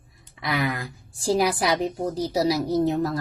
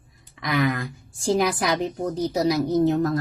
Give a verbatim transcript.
uh, sinasabi po dito ng inyong mga